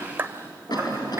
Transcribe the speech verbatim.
(no speech)